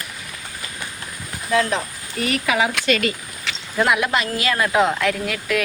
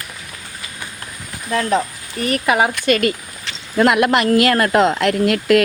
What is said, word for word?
ഇതുണ്ടോ ഈ കളർ ചെടി, ഇത് നല്ല ഭംഗിയാണ് കേട്ടോ. അരിഞ്ഞിട്ട്